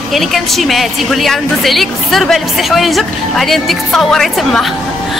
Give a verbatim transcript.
يعني كنمشي معاه تيقول لي غندوز عليك بالزربه لبسي حوايجك غادي نديك تصوري تما.